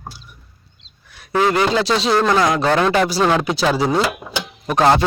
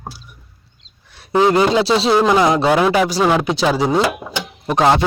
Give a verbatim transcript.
ఈ వెహికల్ వచ్చేసి మన గవర్నమెంట్ ఆఫీస్లో నడిపించారు. దీన్ని ఒక ఆఫీస్